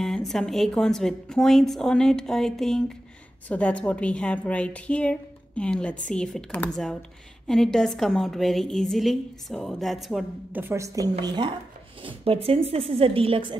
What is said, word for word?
and some acorns with points on it, I think. So that's what we have right here, and let's see if it comes out. And it does come out very easily, so that's what the first thing we have. But since this is a deluxe